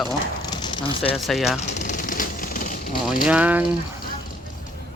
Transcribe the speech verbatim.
Oh, ang saya-saya. Oh, yan.